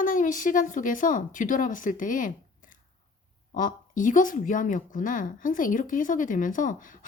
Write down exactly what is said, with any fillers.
하나님의 시간 속에서 뒤돌아봤을 때에 아, 이것을 위함이었구나. 항상 이렇게 해석이 되면서